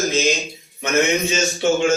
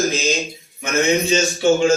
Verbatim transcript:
మనం ఏం చేసుకోకూడదు,